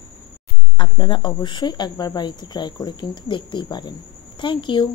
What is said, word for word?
আপনারা অবশ্যই একবার বাড়িতে ট্রাই করে কিন্তু দেখতেই পারেন। Thank you.